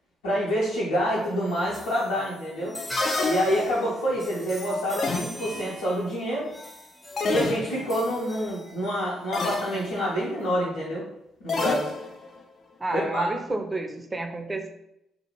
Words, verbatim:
para investigar e tudo mais, para dar, entendeu? E aí acabou que foi isso, eles reembolsaram vinte por cento só do dinheiro e a gente ficou num, num, numa, num apartamentinho lá bem menor, entendeu? No caso. Ah, é um absurdo isso, isso tem acontecido.